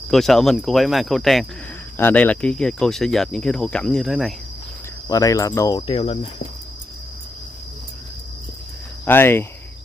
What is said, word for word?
Cô sợ mình cô phải mang khẩu trang. À, đây là cái, cái cô sẽ dệt những cái thổ cẩm như thế này. Và đây là đồ treo lên này. Đây